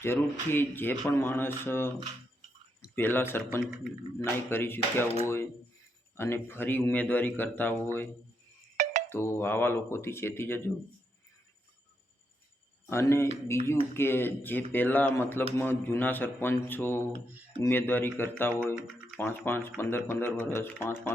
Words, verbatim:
જરૂરથી જે પણ માણસ પહેલાં સરપંચ નાય કરી ચૂક્યા હોય અને ફરી ઉમેદવારી કરતા હોય તો આવા લોકોથી ચેતી જજો। અને બીજું કે જે પહેલાં મતલબમાં જૂના સરપંચો ઉમેદવારી કરતા હોય પાંચ પાંચ પંદર પંદર વર્ષ પાંચ પાંચ